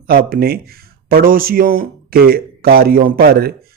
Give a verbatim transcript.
अपने पड़ोसियों के कार्यों पर